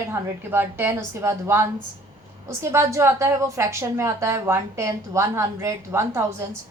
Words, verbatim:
hundred के बाद ten, उसके बाद वंस, उसके बाद जो आता है वो फ्रैक्शन में आता है one tenth, one hundred, one thousands,